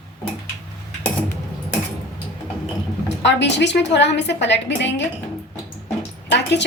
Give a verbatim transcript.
और बीच बीच में थोड़ा हम इसे पलट भी देंगे ताकि